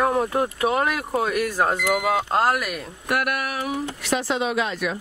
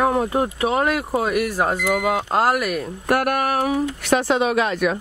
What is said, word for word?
Imamo tu toliko izazova, ali tadam, šta se događa?